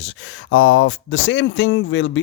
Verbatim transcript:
Uh, the same thing will be